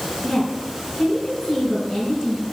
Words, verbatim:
Now, can you conceive of anything